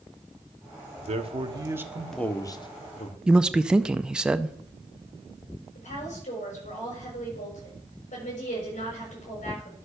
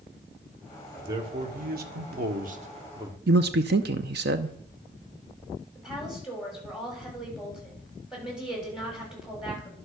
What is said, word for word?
Therefore, he is composed of. You must be thinking, he said. The palace doors were all heavily bolted, but Medea did not have to pull back the